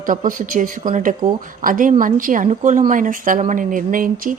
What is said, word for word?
తపస్సు చేసుకొనుటకు అదే మంచి అనుకూలమైన స్థలమని నిర్ణయించి